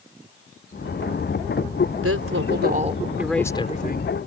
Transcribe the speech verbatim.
The local doll erased everything.